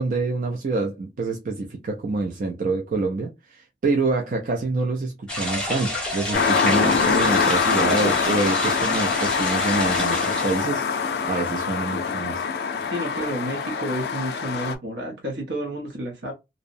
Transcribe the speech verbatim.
de una ciudad pues específica como el centro de Colombia, pero acá casi no los escuchamos tanto, los escuchamos como en otras ciudades, o esos como pequeños en, en otros países, a veces suenan mucho más. Sí, no, pero en México es muy sonado Morat, casi todo el mundo se la sabe.